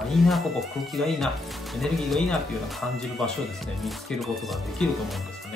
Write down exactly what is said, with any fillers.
いいな、ここ空気がいいな、エネルギーがいいなっていうような感じる場所をですね、見つけることができると思うんですよね。